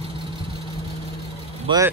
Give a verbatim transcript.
But